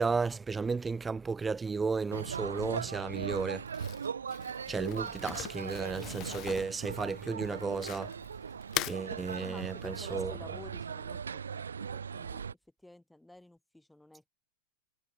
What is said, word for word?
specialmente in campo creativo e non solo, sia migliore. Cioè il multitasking, nel senso che sai fare più di una cosa e, e penso... Effettivamente andare in ufficio non è